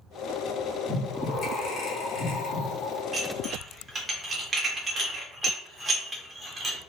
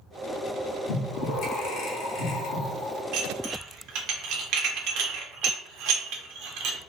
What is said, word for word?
(no speech)